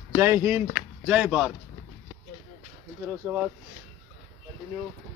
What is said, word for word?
Jai Hind, Jai Bharat. Thank you, Roshavath. Continue.